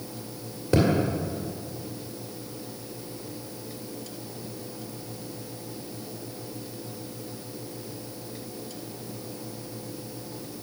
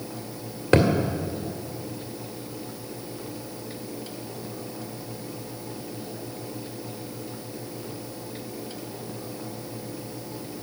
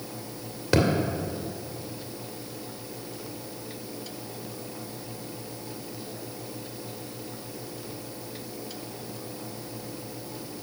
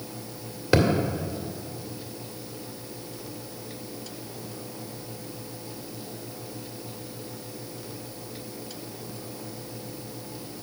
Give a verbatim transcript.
(no speech)